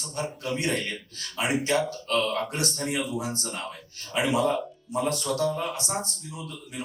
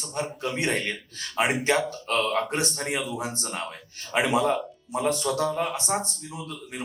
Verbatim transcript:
फार कमी राहिले आणि त्यात अग्रस्थानी या दोघांचं नाव आहे. आणि मला मला स्वतःला असाच विनोद